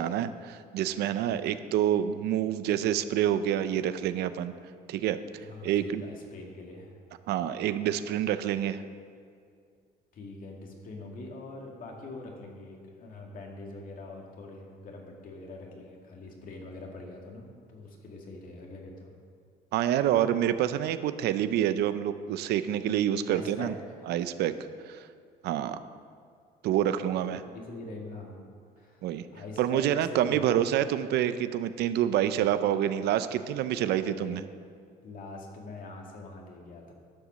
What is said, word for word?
आना है, जिसमें है ना एक तो मूव जैसे स्प्रे हो गया, ये रख लेंगे अपन। ठीक है। हाँ एक, ठीक है स्प्रेइंग के लिए। हाँ एक डिस्प्रिन रख लेंगे। ठीक है डिस्प्रिन हो गई, और बाकी वो रख लेंगे एक बैंडेज वगैरह, और थोड़े गर्म पट्टी वगैरह रख लेंगे, खाली स्प्रेन वगैरह पड़ गया तो ना, तो उसके लिए सही रहेगा क्या कहते हो। हाँ यार, और मेरे पास है ना एक वो थैली भी है जो हम लोग सेकने के लिए यूज करते आइस हैं ना, पैक। Ice pack. हाँ, तो वो रख लूंगा मैं। इजीली रहेगा हाँ। वही। आइस पर मुझे पैक ना कम ही से भरोसा है तुम पे कि तुम इतनी दूर बाइक चला पाओगे। नहीं, लास्ट कितनी लंबी चलाई थी तुमने? लास्ट में यहाँ से वहाँ ले गया था।